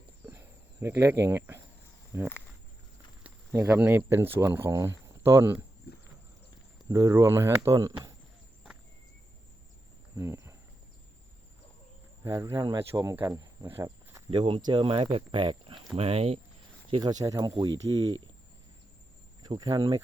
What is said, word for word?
เล็กๆอย่างเงี้ยนี่ครับนี่เป็นส่วนของต้นโดยรวมนะฮะต้นพาทุกท่านมาชมกันนะครับเดี๋ยวผมเจอไม้แปลกๆไม้ที่เขาใช้ทำขุยที่ทุกท่านไม่